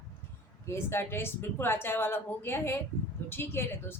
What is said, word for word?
कि इसका टेस्ट बिल्कुल अचार वाला हो गया है तो ठीक है, नहीं तो